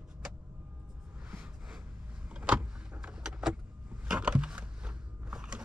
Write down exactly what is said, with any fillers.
(no speech)